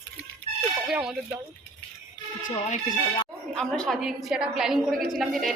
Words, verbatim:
তবে আমাদের দাও কিছু অনেক কিছু হবে। আমরা সাজিয়ে কিছু একটা প্ল্যানিং করে গেছিলাম যেটা